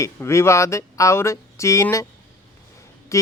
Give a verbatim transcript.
विवाद और चीन